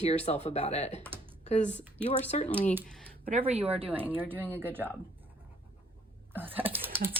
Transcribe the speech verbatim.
to yourself about it, because you are certainly, whatever you are doing, you're doing a good job. Oh, that's, that's